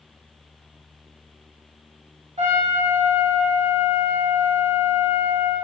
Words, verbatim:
(no speech)